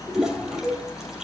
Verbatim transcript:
(no speech)